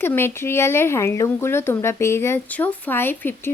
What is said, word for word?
মেটেরিয়ালের হ্যান্ডলুমগুলো তোমরা পেয়ে যাচ্ছ ফাইভ ফিফটি